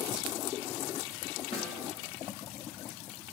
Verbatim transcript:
(no speech)